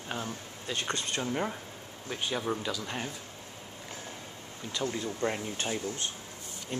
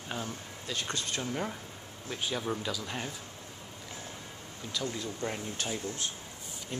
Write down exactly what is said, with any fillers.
Um, there's your Christmas tree on the mirror, which the other room doesn't have. I've been told these are all brand new tables.